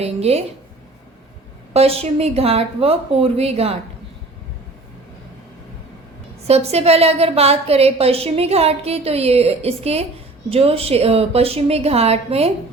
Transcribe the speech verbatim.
करेंगे पश्चिमी घाट व पूर्वी घाट। सबसे पहले अगर बात करें पश्चिमी घाट की, तो ये इसके जो पश्चिमी घाट में